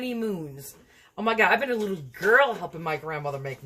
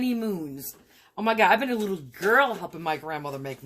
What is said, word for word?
Moons. Oh my God, I've been a little girl helping my grandmother make